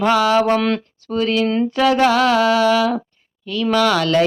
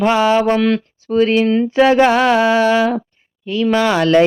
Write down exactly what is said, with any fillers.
భావం స్ఫురించగా హిమాలయ